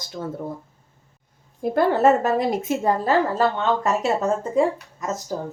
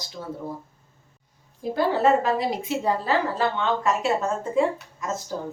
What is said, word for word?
அரைச்சிட்டு வந்துடுவோம். இப்போ நல்லா அதை பாருங்கள், மிக்ஸி ஜாரில் நல்லா மாவு கரைக்கிற பதத்துக்கு அரைச்சிட்டு வந்து